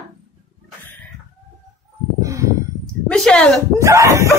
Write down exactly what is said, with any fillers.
Michelle.